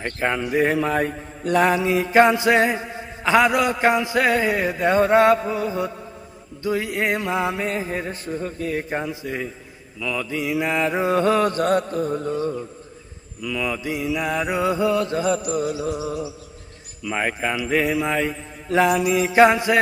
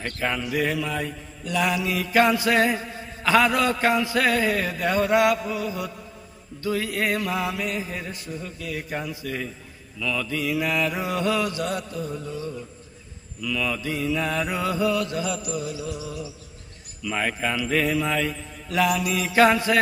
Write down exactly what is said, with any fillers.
কান্দে মাই লানি কানছে আরো কানছে দেওরা পুত দুই ইমামের সুখে কানছে মদিনার যত লোক মদিনার যত লোক মাই কান্দে মাই লানি কানছে।